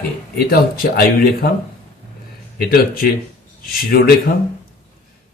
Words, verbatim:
এটা হচ্ছে আয়ুরেখা, এটা হচ্ছে শিরোরেখা,